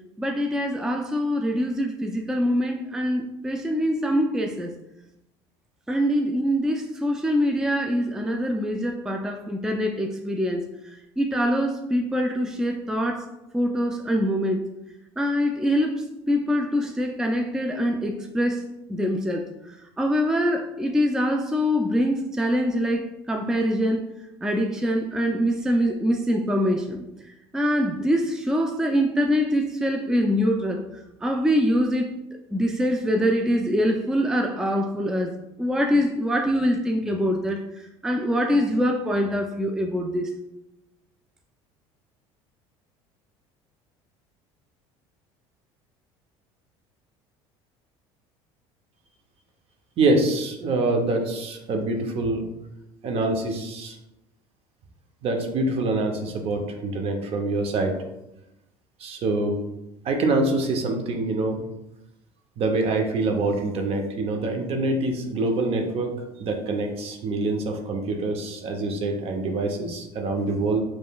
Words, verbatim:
but it has also reduced physical movement and patience in some cases. And in, in this, social media is another major part of internet experience. It allows people to share thoughts, photos, and moments. Uh, it helps people to stay connected and express themselves. However, it is also brings challenge like comparison, addiction, and mis- misinformation. Uh, this shows the internet itself is neutral. How we use it decides whether it is helpful or harmful us. What is what you will think about that, and what is your point of view about this? Yes, uh, that's a beautiful analysis. That's beautiful analysis about internet from your side. So I can also say something, you know, the way I feel about internet. You know, the internet is global network that connects millions of computers, as you said, and devices around the world.